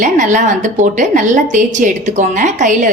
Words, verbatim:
நல்லா வந்து போட்டு நல்லா தேய்ச்சி எடுத்துக்கோங்க கையில